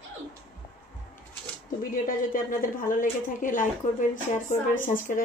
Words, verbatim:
তো ভিডিওটা যদি আপনাদের ভালো লেগে থাকে লাইক করবেন, শেয়ার করবেন, সাবস্ক্রাইব